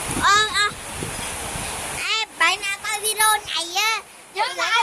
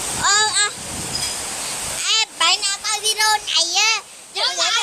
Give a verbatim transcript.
Ờ à, à bạn nào coi video này á